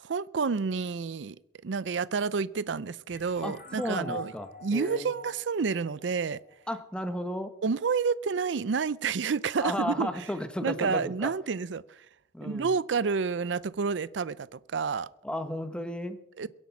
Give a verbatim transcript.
香港になんかやたらと行ってたんですけど、あ、そうなんでなんかあの、すか。へ友人え。が住んでるので、あ、なるほど。思い出ってない、ないというか、あの、ああ、そうか、そうか、そうか、なんか、なそうか。んて言うんですよ。うん。ローカルなところで食べたとか、あ、本当に。